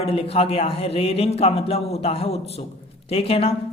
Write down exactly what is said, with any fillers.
लिखा गया है। रेयरिंग का मतलब होता है उत्सुक, ठीक है ना।